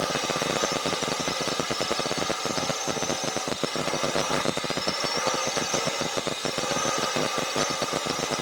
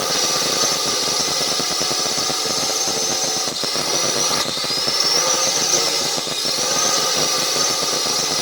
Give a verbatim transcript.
(no speech)